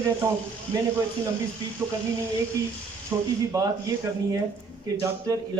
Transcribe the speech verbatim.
रहता हूँ, मैंने कोई इतनी लंबी स्पीच तो करनी नहीं, एक ही छोटी सी बात ये करनी है कि डॉक्टर